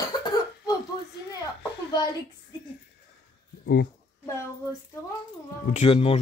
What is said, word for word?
On va à Alexis. Où? Bah au restaurant. On va Où tu vas de manger.